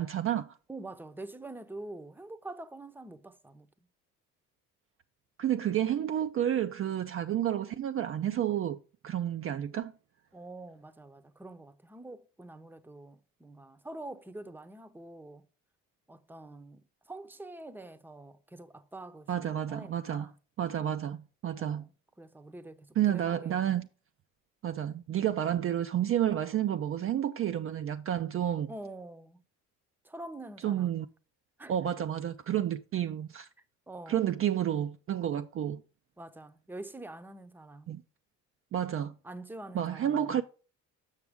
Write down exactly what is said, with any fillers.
않잖아. 어, 맞아. 내 주변에도 행복하다고 하는 사람 못 봤어, 아무도. 근데 그게 행복을 그 작은 거라고 생각을 안 해서 그런 게 아닐까? 어, 맞아, 맞아. 그런 것 같아. 한국은 아무래도 뭔가 서로 비교도 많이 하고 어떤 성취에 대해서 계속 압박을 맞아, 주는 맞아, 맞아, 사회니까. 맞아, 맞아, 맞아. 어, 그래서 우리를 계속 그냥 나, 덜하게, 나는, 맞아. 네가 말한 대로 점심을 맛있는 걸 먹어서 행복해 이러면은 약간 좀, 어, 철없는 사람. 좀, 어, 맞아, 맞아. 그런 느낌, 그런 어, 느낌으로 보는 것 같고. 맞아. 열심히 안 하는 사람. 맞아. 안주하는 막 사람 행복할, 아니야.